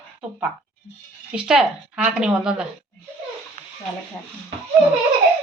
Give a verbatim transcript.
ತುಪ್ಪ ಇಷ್ಟ ಹಾಕಿ ನೀವು ಒಂದೊಂದು